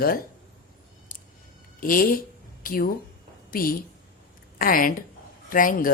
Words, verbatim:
A Q P and triangle